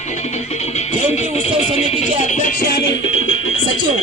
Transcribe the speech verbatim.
जयंती उत्सव समितीचे अध्यक्ष आणि सचिव